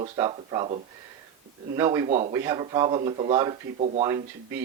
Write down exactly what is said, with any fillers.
stop the problem. No, we won't. We have a problem with a lot of people wanting to be